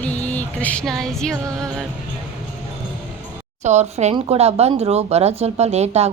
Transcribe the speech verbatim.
Krishna is your. So ಅವ್ರ friend ಕೂಡ ಬಂದರು, ಬರೋದು ಸ್ವಲ್ಪ ಲೇಟ್ ಆಗಿ